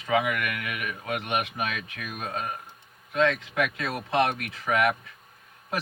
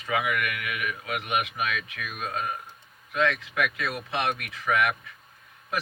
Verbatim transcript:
stronger than it was last night too. Uh, so I expect it will probably be trapped.